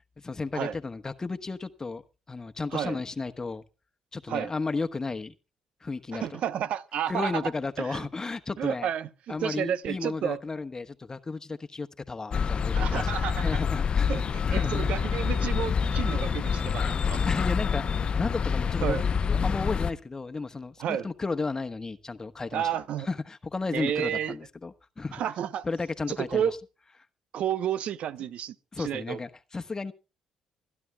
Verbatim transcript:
その先輩が言ってたの、はい、額縁をちょっとあのちゃんとしたのにしないと、はい、ちょっとね、はい、あんまり良くない雰囲気になると。黒いのとかだとちょっとね、はい、あんまりいいものでなくなるんで、ちょっと額縁だけ気をつけたわみたいなこと言ってました。その額縁も金の額縁とかいやなんか何だったかもちょっと、はい、あんま覚えてないですけど、でもその少なくとも黒ではないのにちゃんと書いてました。はい、他の絵全部黒だったんですけど、えー、それだけちゃんと書いてありました。神々しい感じにし、そうですね、なんかさすがに